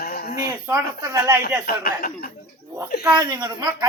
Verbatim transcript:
நீ சொல்றதுக்கு நல்ல ஐடியா சொல்றேன். உட்காந்துங்க